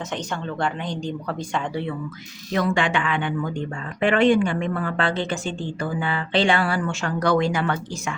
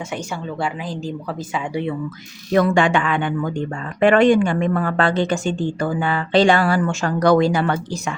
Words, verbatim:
sa isang lugar na hindi mo kabisado yung yung dadaanan mo, 'di ba? Pero ayun nga, may mga bagay kasi dito na kailangan mo siyang gawin na mag-isa.